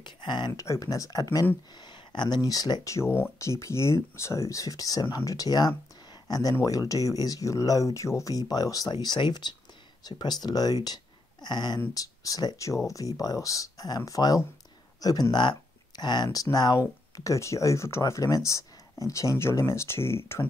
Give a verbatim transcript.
and open as admin, and then you select your G P U, so it's fifty-seven hundred here, and then what you'll do is you'll load your V BIOS that you saved. So press the load and select your V BIOS um, file, open that, and now go to your overdrive limits and change your limits to twenty